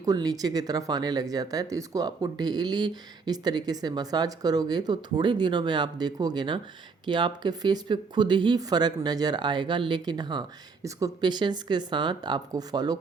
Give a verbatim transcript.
बिल्कुल नीचे की तरफ आने लग जाता है। तो इसको आपको डेली इस तरीके से मसाज करोगे तो थोड़े दिनों में आप देखोगे ना कि आपके फेस पे खुद ही फ़र्क नज़र आएगा। लेकिन हाँ, इसको पेशेंस के साथ आपको फॉलो